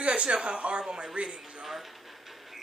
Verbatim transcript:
You guys should know how horrible my readings are.